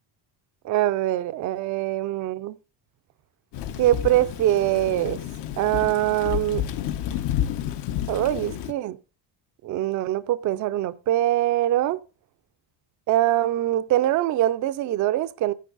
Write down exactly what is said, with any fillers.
A ver, em, ¿qué prefieres? Am, ay, es que no, no puedo pensar uno, pero am, tener un millón de seguidores que